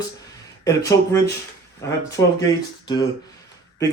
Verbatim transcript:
and a choke wrench. I have the twelve gauge, the